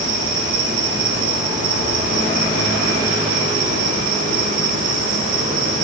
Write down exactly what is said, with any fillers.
(no speech)